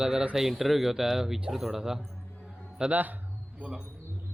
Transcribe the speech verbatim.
जरासा इंटरव्ह्यू घेत आहे, विचारू थोडासा. दादा बोला.